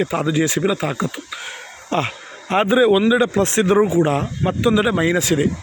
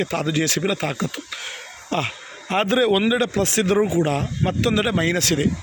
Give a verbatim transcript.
ಅದು J C ಬಿನ ತಾಕತ್ತು. ಆದರೆ ಒಂದೆಡೆ ಪ್ಲಸ್ ಇದ್ದರೂ ಕೂಡ ಮತ್ತೊಂದೆಡೆ ಮೈನಸ್ ಇದೆ.